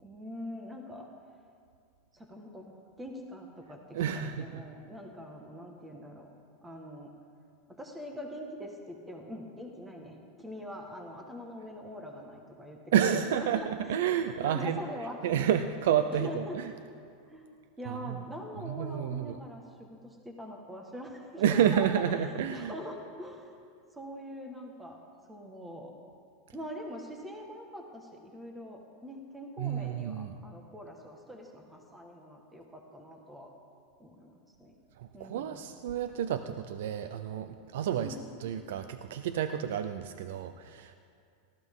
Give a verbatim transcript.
うーん、なんか、坂本元気かとかって聞かれても、なんかあの、なんて言うんだろう。あの、私が元気ですって言っても、うん、元気ないね。君はあの頭の上のオーラがないとか言ってくる。なあ、んじゃそれへ、は。へ変わった人。いやー、何のオーラを見ながら仕事してたのかは知らないけど、そういうなんか、そう。まあでも姿勢も良かったし、いろいろね、健う康面には、ん。あの、コーラスはストレスの発散にもなってよかったなとは思いますね。うん。コアスやってたってことで、あの、アドバイスというか結構聞きたいことがあるんですけど、